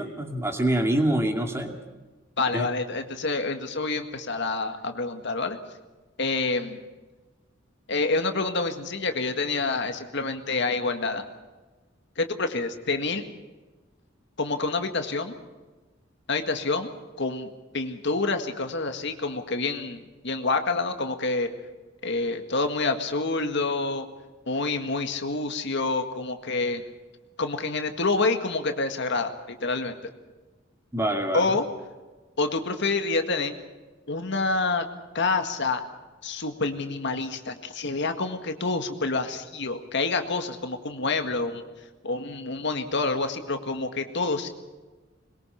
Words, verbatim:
así me animo y no sé. Vale, Ya. vale. Entonces, entonces voy a empezar a, a preguntar, ¿vale? Eh, eh, es una pregunta muy sencilla que yo tenía eh, simplemente a igualdad. ¿Qué tú prefieres? ¿Tener como que una habitación, una habitación con pinturas y cosas así, como que bien, bien guácala, ¿no? Como que eh, todo muy absurdo, muy, muy sucio, como que, como que en general tú lo ves y como que te desagrada, literalmente. Vale, vale. O, o tú preferirías tener una casa súper minimalista, que se vea como que todo súper vacío, que haya cosas como que un mueble o un, o un- un monitor o algo así, pero como que todo